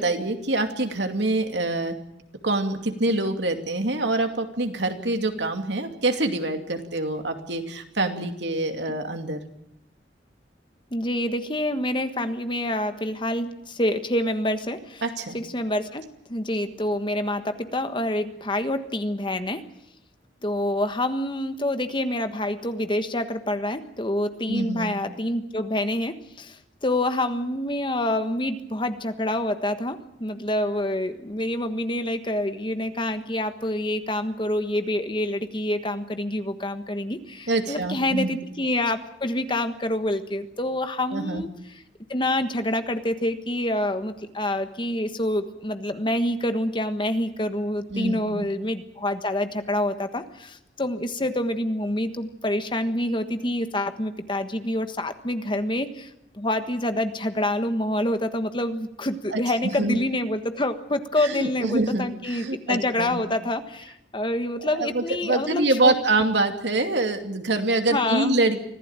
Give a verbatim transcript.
बताइए कि आपके घर में अ, कौन कितने लोग रहते हैं और आप अपने घर के जो काम हैं कैसे डिवाइड करते हो आपके फैमिली के अ, अंदर? जी, देखिए मेरे फैमिली में अ, फ़िलहाल से छह मेंबर्स हैं, अच्छा। छह मेंबर्स हैं। जी, तो मेरे माता-पिता और एक भाई और तीन बहन हैं। तो हम तो देखिए मेरा भाई तो विदेश जाकर पढ़ रहा है, तो हुँ, तीन भाई अ, हुँ। तीन जो बहनें हैं, तो हम में अ, में बहुत झगड़ा होता था। मतलब अ, मेरी मम्मी ने लाइक ये ने कहा कि आप ये काम करो, ये बे ये लड़की ये काम करेंगी, वो काम करेंगी। मतलब अच्छा। कह हुँ, देती थी कि हुँ। आप कुछ भी काम करो बोल के। तो हाँ, हम हाँ। इतना झगड़ा करते थे कि अ, मतल अ, कि सो मतलब मैं ही करूँ क्या, मैं ही करूँ? हुँ, तीनों हुँ। में बहुत ज़्यादा झगड़ा होता था। तो इससे तो मेरी मम्मी तो परेशान भी होती थी, साथ में पिताजी भी और साथ में घर में बहुत ही ज़्यादा झगड़ालू माहौल होता था। मतलब खुद रहने का अच्छा। दिल ही नहीं बोलता था, खुद को दिल नहीं बोलता था कि इतना झगड़ा अच्छा। होता था। अ, ये मतलब अ, मत इतनी अ, मतलब मतलब ये बहुत छो आम बात है अ, घर में अगर तीन हाँ। लड़